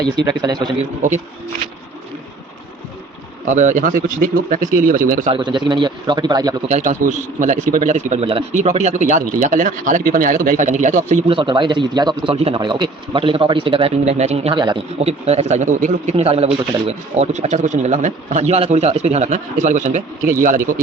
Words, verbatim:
इसकी प्रैक्टिस कर लें इस क्वेश्चन की। ओके, अब यहाँ से कुछ देख लो, प्रैक्टिस के लिए बचे हुए हैं कुछ सारे क्वेश्चन। जैसे कि मैंने ये प्रॉपर्टी पढ़ाई थी आप लोग को, क्या ट्रांसपोज मतलब इसके ऊपर बढ़ जाता है, इसके ऊपर बढ़ जाता है। ये प्रॉपर्टी आप लोग को याद होनी चाहिए, याद कर लेना। हालांकि पेपर में आएगा तो वेरीफाई करने के लिए तो आपसे ये पूरा सॉल्व करवाएगा, जैसे ये दिया तो आपको सॉल्व ही करना पड़ेगा। ओके, बट लेकिन प्रॉपर्टी स्टेट रैपिंग मैचिंग यहाँ पे आ जाती है। ओके, एक्सरसाइज में तो देख लो कितने सारे मतलब वो क्वेश्चन डले हुए हैं और कुछ अच्छा सा क्वेश्चन निकल रहा हमें। हाँ, ये वाला थोड़ी सा इस पर ध्यान रखना इस वाले क्वेश्चन पे, ठीक है। ये वाला देखो,